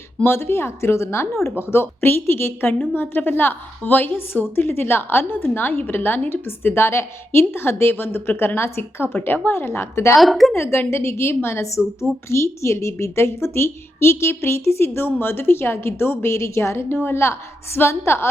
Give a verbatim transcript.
ಮದುವೆ ಆಗ್ತಿರೋದನ್ನ ನೋಡಬಹುದು. ಪ್ರೀತಿಗೆ ಕಣ್ಣು ಮಾತ್ರವಲ್ಲ, ವಯಸ್ಸು ತಿಳಿದಿಲ್ಲ ಅನ್ನೋದನ್ನ ಇವರೆಲ್ಲ ನಿರೂಪಿಸುತ್ತಿದ್ದಾರೆ. ಇಂತಹದ್ದೇ ಒಂದು ಪ್ರಕರಣ ಸಿಕ್ಕಾಪಟ್ಟೆ ವೈರಲ್ ಆಗ್ತದೆ. ಅಕ್ಕನ ಗಂಡನಿಗೆ ಮನಸೋತು ಪ್ರೀತಿಯಲ್ಲಿ ಬಿದ್ದ ಯುವತಿ. ಈಕೆ ಪ್ರೀತಿಸಿದ್ದು ಮದುವೆಯಾಗಿದ್ದು ಬೇರೆ ಯಾರನ್ನೂ ಅಲ್ಲ, ಸ್ವಂತ